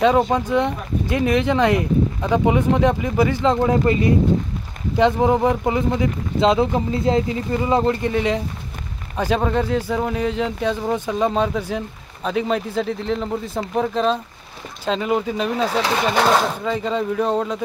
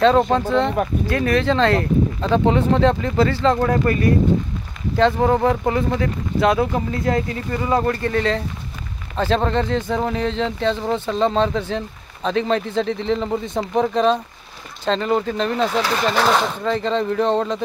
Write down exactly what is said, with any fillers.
त्या रोपांचं जे नियोजन आहे, आता पलूसमध्ये आपली बरीच लागवड आहे पहिली, त्याचबरोबर पलूसमध्ये जाधव कंपनीची आहे, तिने पेरू लागवड केलेली आहे. अशा प्रकारचे सर्व नियोजन, त्याचबरोबर सल्ला मार्गदर्शन, अधिक माहितीसाठी दिलेल्या नंबरवरती संपर्क करा. चॅनलवरती नवीन असाल तर चॅनलला सबस्क्राईब करा. व्हिडिओ आवडला तर